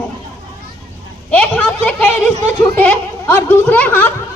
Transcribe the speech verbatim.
एक हाथ से कई रिश्ते छूटे और दूसरे हाथ